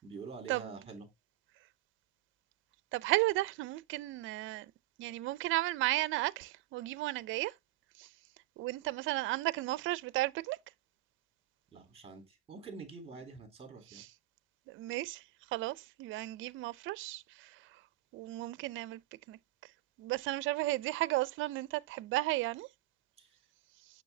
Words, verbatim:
بيقولوا طب عليها حلو. طب حلو ده، احنا ممكن آه، يعني ممكن اعمل معايا انا اكل واجيبه وانا جايه، وانت مثلا عندك المفرش بتاع البيكنيك. لا مش عندي، ممكن نجيبه عادي، هنتصرف يعني. ماشي خلاص، يبقى نجيب مفرش وممكن نعمل بيكنيك. بس انا مش عارفه هي دي حاجه اصلا انت تحبها يعني.